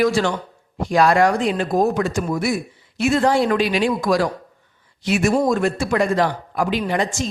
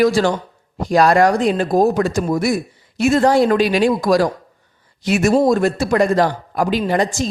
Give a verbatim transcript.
பிரயோஜனம்? யாராவது என்னை கோவப்படுத்தும் போது இதுதான் என்னுடைய நினைவுக்கு வரும். இதுவும் ஒரு வெத்து படகுதான் அப்படின்னு நினச்சி